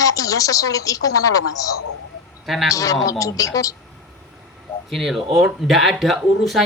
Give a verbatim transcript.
iya sesulit iku ngono lho Mas. Kan aku dia ngomong. Gini loh, oh ndak ada urusan